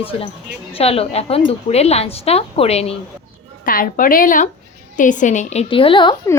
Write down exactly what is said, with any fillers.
চলো এখন দুপুরের লাঞ্চটা করে নিই। তারপরে এলাম স্টেশনে। এটি হলো